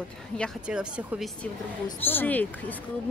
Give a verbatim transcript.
Я хотела всех увезти в другую сторону. Шейк из клубники.